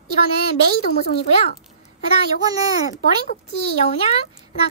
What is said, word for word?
이거는 메이 동무송이고요. 그 다음 요거는 머랭쿠키 여우냥, 그 다음